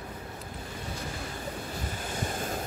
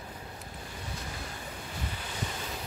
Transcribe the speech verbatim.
(no speech)